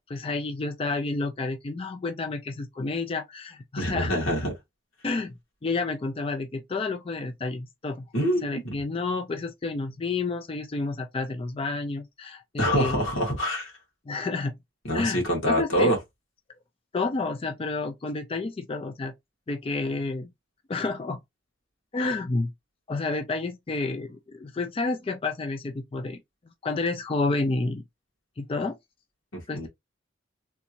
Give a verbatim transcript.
pues ahí yo estaba bien loca de que no, cuéntame qué haces con ella. O sea, y ella me contaba de que todo lujo de detalles, todo. O sea, de que no, pues es que hoy nos vimos, hoy estuvimos atrás de los baños. De que... No, sí, contaba todo. Todo, o sea, pero con detalles y todo, o sea, de que... O sea, detalles que, pues, ¿sabes qué pasa en ese tipo de, cuando eres joven y, y todo? Pues,